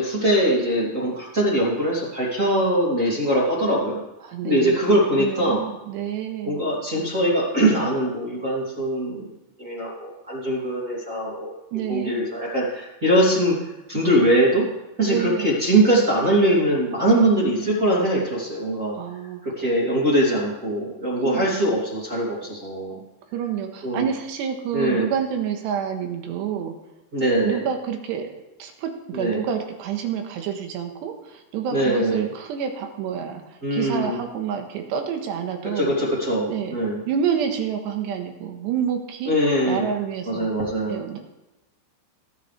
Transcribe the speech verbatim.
수대에 이제 너무 과학자들이 연구를 해서 밝혀내신 거라고 하더라고요. 아 근데 이제 네. 그걸 보니까 음 네. 뭔가 지금 저희가 아는 뭐 유관순 님이나 뭐 안중근 의사 뭐 네. 이공길 의사 약간 이러신 분들 외에도 사실 네. 그렇게 지금까지도 안 알려 있는 많은 분들이 있을 거라는 생각이 들었어요. 뭔가 아. 그렇게 연구되지 않고 연구할 그 수가 없어서 자료가 없어서. 그럼요. 아니 어. 사실 그 네. 유관순 의사님도 네네네. 누가 그렇게 스포 그러니까 네. 누가 이렇게 관심을 가져주지 않고 누가 그것을 네네네. 크게 바 뭐야 기사화하고 음. 막 이렇게 떠들지 그쵸, 않아도 그쵸, 그쵸. 네 네. 유명해지려고 한 게 아니고 묵묵히 예예예. 나라를 위해서 맞아요, 예 맞아요.